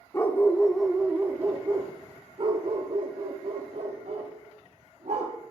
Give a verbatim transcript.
(no speech)